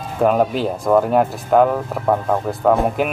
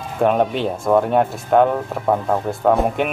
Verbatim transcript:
kurang lebih ya suaranya kristal, terpantau kristal. Mungkin